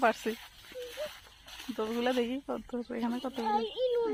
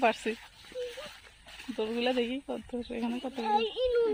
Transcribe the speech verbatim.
পারছি দৌড়গুলা দেখি কত এখানে কত